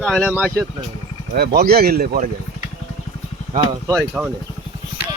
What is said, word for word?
माशेच नाही भोग्या गेले पोरग्या हा सॉरी खाऊन